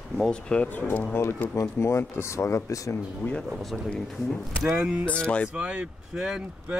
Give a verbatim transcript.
Mauspad über Hall Equipment. Moin, das war gerade ein bisschen weird, aber was soll ich dagegen tun? Denn äh, zwei, zwei Plant